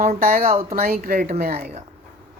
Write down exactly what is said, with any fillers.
Amount आएगा उतना ही credit में आएगा।